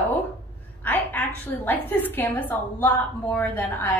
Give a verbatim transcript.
Oh, I actually like this canvas a lot more than I